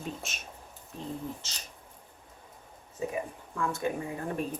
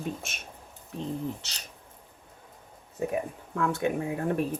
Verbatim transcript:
beach. Beach. So again, Mom's getting married on the beach.